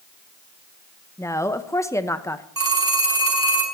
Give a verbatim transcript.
No, of course he had not got it.